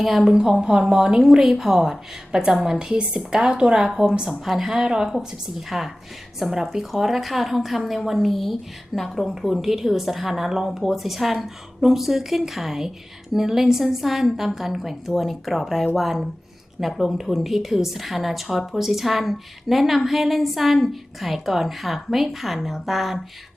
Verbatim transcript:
งานบึงพงพร Morning Report ประจำวันที่สิบเก้าตุลาคมสองพันห้าร้อยหกสิบสี่ค่ะสำหรับวิเคราะห์ราคาทองคำในวันนี้นักลงทุนที่ถือสถานะ Long Position ลงซื้อขึ้นขายเน้นเล่นสั้นๆตามการแกว่งตัวในกรอบรายวันนักลงทุนที่ถือสถานะ Short Position แนะนำให้เล่นสั้นขายก่อนหากไม่ผ่านแนวต้าน